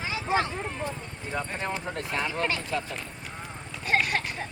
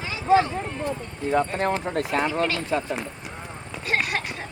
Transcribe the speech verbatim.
ఇక అతనే ఉంటాడు చాలా రోజుల నుంచి అత్తండి